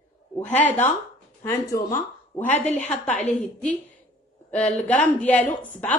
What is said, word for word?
وهذا ها نتوما، وهذا اللي حاطه عليه يدي الغرام ديالو سبعة